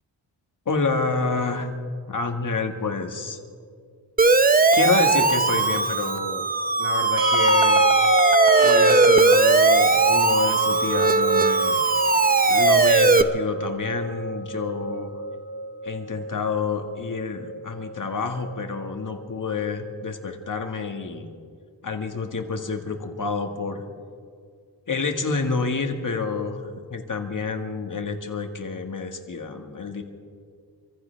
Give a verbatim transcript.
Hola, Ángel, pues quiero decir que estoy bien, pero la verdad que hoy ha sido uno de esos días donde no me he sentido tan bien. Yo he intentado ir a mi trabajo, pero no pude despertarme y al mismo tiempo estoy preocupado por el hecho de no ir, pero es también el hecho de que me despidan. El día